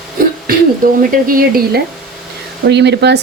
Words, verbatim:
दो मीटर की ये डील है और ये मेरे पास